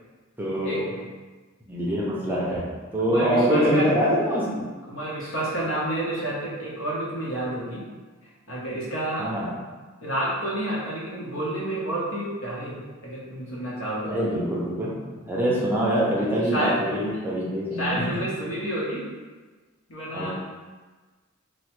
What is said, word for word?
तो ए, ये मसला है। तो हमारे और कोई विश्वास का तुम्हें लगा था ना उसमें? हमारे विश्वास का नाम ले तो शायद तक एक और भी तुम्हें याद होगी। अगर इसका हाँ। राग तो नहीं आता लेकिन बोलने में बहुत ही प्यारी है, अगर तुम सुनना चाहो तो। अरे बिल्कुल बिल्कुल। अरे सुनाओ यार, कविता की बात शायद हो रही है, कविता ही शायद सुनाओ। तुमने सुनी भी होगी, वरना हाँ।